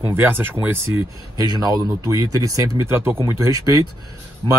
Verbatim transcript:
conversas com esse Reginaldo no Twitter, ele sempre me tratou com muito respeito, mas